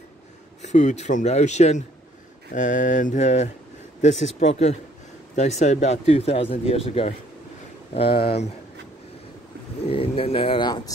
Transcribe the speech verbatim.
food from the ocean, and uh, this is probably, they say, about two thousand years ago, um, in and around